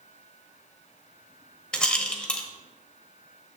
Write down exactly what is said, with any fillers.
(no speech)